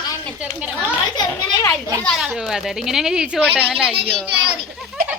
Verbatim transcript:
അതെ ഇങ്ങനെയൊക്കെ ജീവിച്ചു പോട്ടെ. അല്ല അയ്യോ